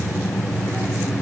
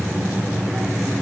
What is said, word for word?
(no speech)